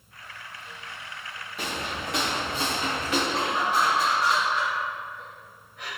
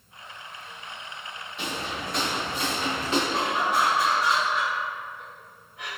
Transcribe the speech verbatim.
(no speech)